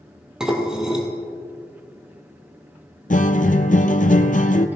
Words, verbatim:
(no speech)